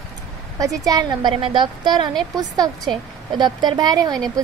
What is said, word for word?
પછી ચાર નંબર એમાં દફતર અને પુસ્તક છે, તો દફતર ભારે હોય ને